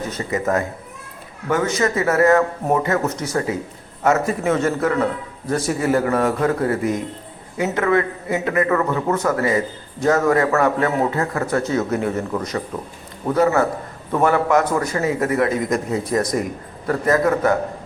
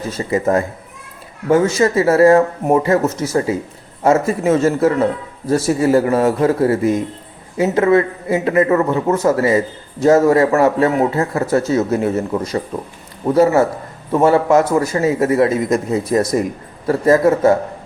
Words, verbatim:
शक्यता आहे। भविष्यात येणाऱ्या मोठ्या गोष्टीसाठी आर्थिक नियोजन करणं, जसे की लग्न, घर खरेदी, इंटरनेट इंटरनेटवर भरपूर साधने आहेत ज्याद्वारे आपण आपल्या मोठ्या खर्चाचे योग्य नियोजन करू शकतो। उदाहरणार्थ, तुम्हाला पाच वर्षांनी एखादी गाडी विकत घ्यायची असेल तर त्याकरता